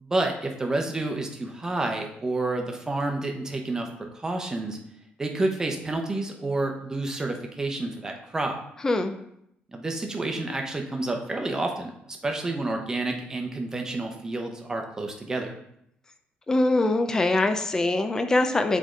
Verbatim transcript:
But if the residue is too high or the farm didn't take enough precautions, they could face penalties or lose certification for that crop. Hmm. Now, this situation actually comes up fairly often, especially when organic and conventional fields are close together. Mm, okay, I see. I guess that makes